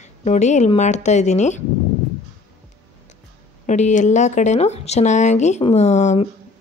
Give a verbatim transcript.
ನೋಡಿ ಇಲ್ಲಿ ಮಾಡ್ತಾ ಇದ್ದೀನಿ. ನೋಡಿ ಎಲ್ಲ ಕಡೆನೂ ಚೆನ್ನಾಗಿ